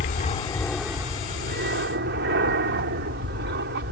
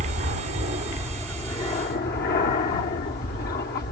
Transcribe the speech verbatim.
(no speech)